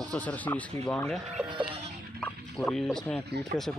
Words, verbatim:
मुख्तसर सी इसकी बांग है, कुरीज इसमें पीठ कैसे